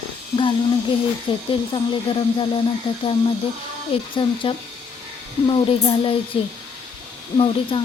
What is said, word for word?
घालून घ्यायचे. तेल चांगले गरम झाल्यानंतर त्यामध्ये एक चमचा मोहरी घालायची. मोहरी चांग